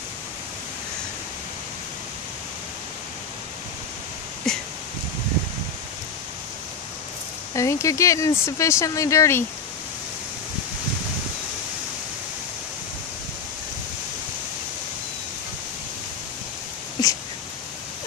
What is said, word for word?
I think you're getting sufficiently dirty.